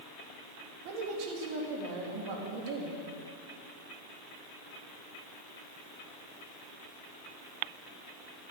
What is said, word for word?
When did they choose you on the road, and what were you doing?